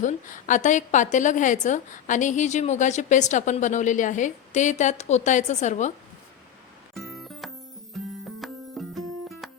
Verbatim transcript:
आता एक पातेलं घ्यायचं आणि ही जी मुगाची पेस्ट आपण बनवलेली आहे ते त्यात ओतायचं सर्व।